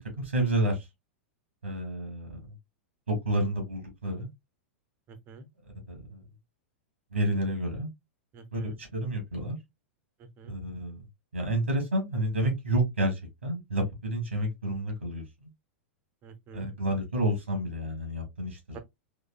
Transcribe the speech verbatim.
Birtakım sebzeler, eee, dokularında buldukları, Hı hı. eee, verilere göre Hı böyle bir hı. çıkarım yapıyorlar. Hı Eee, hı. ya, enteresan, hani, demek ki yok gerçekten. Lapa pirinç yemek durumunda kalıyorsun. Hı Eee, hı. gladyatör olsan bile yani, hani, yaptığın iş